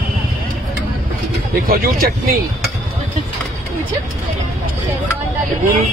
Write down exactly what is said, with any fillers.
ये खजूर चटनी